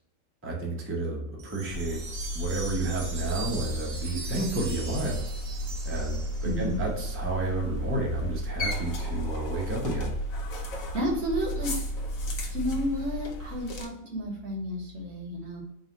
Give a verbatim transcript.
I think it's good to appreciate whatever you have now and uh, be thankful to be alive. And again, that's how I am every morning. I'm just happy to uh, wake up again. Absolutely. You know what? I was talking to my friend yesterday, you know,